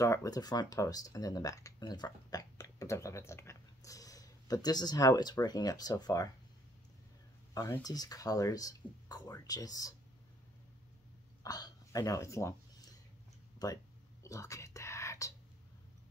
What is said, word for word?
start with the front post, and then the back, and then front, back, back. But this is how it's working up so far. Aren't these colors gorgeous? Oh, I know it's long, but look at that.